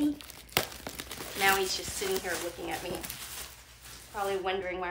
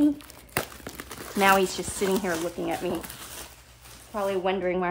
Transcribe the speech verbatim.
Now he's just sitting here looking at me, probably wondering why